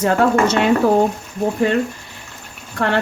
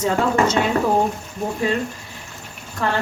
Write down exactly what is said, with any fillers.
ज़्यादा हो जाएं तो वो फिर खाना